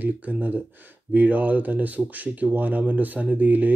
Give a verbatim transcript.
നിൽക്കുന്നത്. വീഴാതെ തന്നെ സൂക്ഷിക്കുവാൻ അവൻ്റെ സന്നിധിയിലേക്ക്